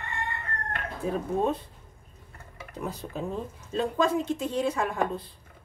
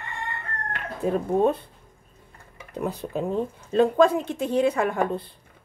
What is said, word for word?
Kita rebus. Kita masukkan ni. Lengkuas ni kita hiris halus-halus.